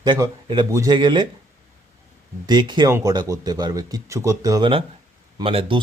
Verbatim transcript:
দেখো এটা বুঝে গেলে দেখে অঙ্কটা করতে পারবে, কিচ্ছু করতে হবে না, মানে দু